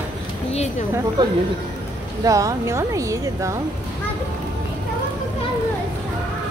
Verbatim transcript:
Едем. Кто-то едет. Да, Милана едет, да.